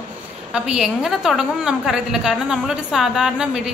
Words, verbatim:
അപ്പോൾ എങ്ങനെ തുടങ്ങും നമുക്കറിയത്തില്ല. കാരണം നമ്മളൊരു സാധാരണ മിഡിൽ